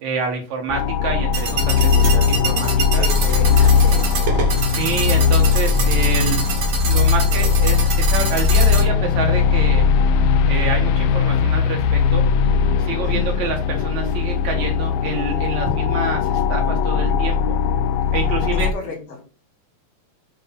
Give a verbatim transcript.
eh, a la informática y entre esos a seguridad informática. Sí, entonces el, lo más que es, es al, al día de hoy, a pesar de que eh, hay mucha información al respecto, sigo viendo que las personas siguen cayendo en, en las mismas estafas todo el tiempo. E inclusive... Correcto.